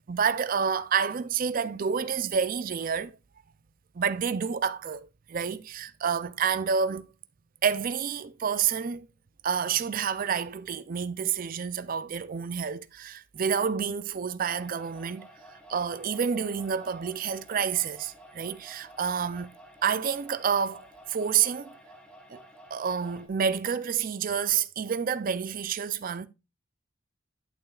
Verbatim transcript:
But uh, I would say that though it is very rare, but they do occur, right? Um, and um, every person uh, should have a right to take, make decisions about their own health without being forced by a government, uh, even during a public health crisis, right? Um, I think uh, forcing um, medical procedures, even the beneficial one,